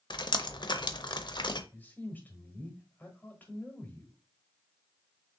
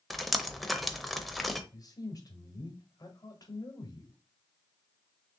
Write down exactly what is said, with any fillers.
It seems to me I ought to know you.